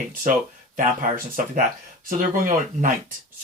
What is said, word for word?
So vampires and stuff like that. So they're going out at night.